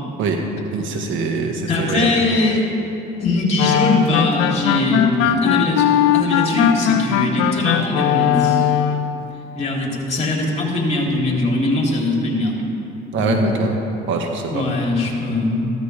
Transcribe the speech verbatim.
Oui, ça c'est c'est très vrai. Après, Guijo, bah, j'ai un avis là-dessus. Un avis là-dessus, c'est qu'il est très marrant, mais bon, il a l'air d'être- ça a l'air d'être un peu une merde, le mec. Genre, humainement, ça a l'air d'être une merde. Ah ouais, ok. Ouais, je sais pas. Ouais, je.